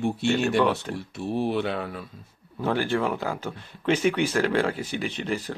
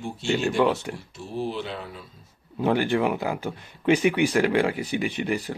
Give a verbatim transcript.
buchini della scultura. No. Non leggevano tanto. Questi qui sarebbero che si decidessero